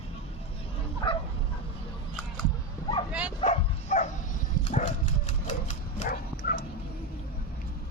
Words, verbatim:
Red.